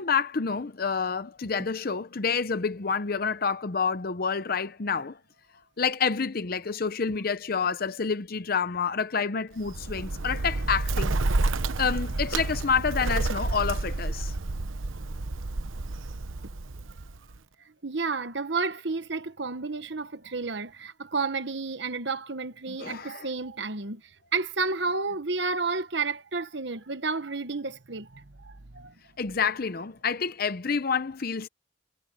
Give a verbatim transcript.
Back to know uh, to the other show. Today is a big one. We are going to talk about the world right now, like everything, like a social media chores, or celebrity drama, or a climate mood swings, or a tech acting. Um, it's like a smarter than us, no, all of it is. Yeah, the word feels like a combination of a thriller, a comedy, and a documentary at the same time. And somehow we are all characters in it without reading the script. Exactly, no. I think everyone feels